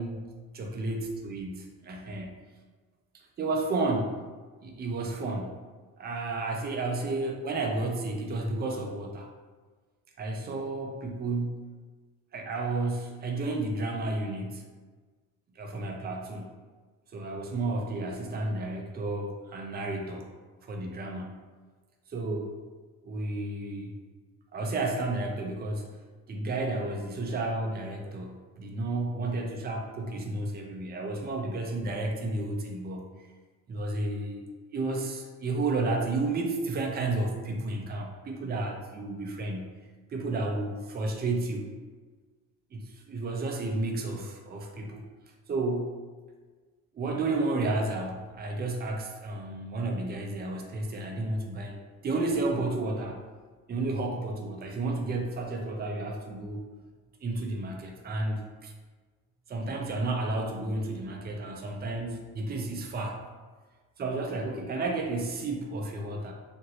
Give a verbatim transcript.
chocolate to it. Ehen. It was fun. It, it was fun. Uh, I say I would say when I got sick, it was because of water. I saw people. I, I was I joined the drama unit uh, for my platoon. So I was more of the assistant director and narrator for the drama. So we, I would say assistant director because the guy that was the social director did not wanted to sharp poke his nose everywhere. I was more of the person directing the whole thing, but it was a it was a whole lot that you meet different kinds of people in camp, people that you will befriend, people that will frustrate you. It, it was just a mix of, of people. So what during one rehearsal, I just asked um, one of the guys there, I was testing, I didn't want to buy. They only sell bottled water. They only hot bottled water. If you want to get sachet water, you have to go into the market. And sometimes you are not allowed to go into the market, and sometimes the place is far. So I was just like, okay, can I get a sip of your water?